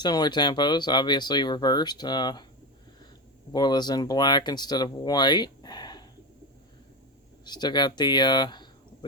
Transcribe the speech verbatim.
Similar tempos, obviously reversed. Uh, Borla's in black instead of white. Still got the uh, the